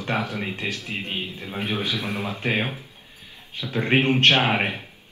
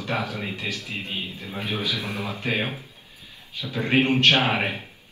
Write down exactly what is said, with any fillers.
nei testi di, del Vangelo secondo Matteo, saper rinunciare